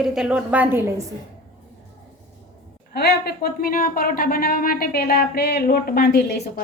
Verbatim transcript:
રીતે લોટ બાંધી લઈશું। હવે આપણે કોથમીરના પરોઠા બનાવવા માટે પહેલાં આપણે લોટ બાંધી લઈશું।